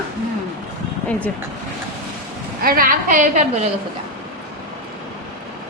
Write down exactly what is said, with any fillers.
এই যে আর রাত খাইয়ে পেট ভরে গেছে।